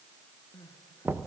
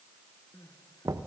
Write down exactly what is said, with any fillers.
(no speech)